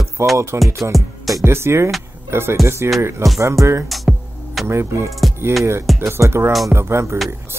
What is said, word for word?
fall twenty twenty. Like this year, that's like this year, November, or maybe, yeah, that's like around November.